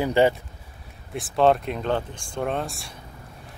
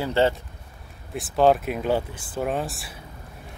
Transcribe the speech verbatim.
that this parking lot is Thorans.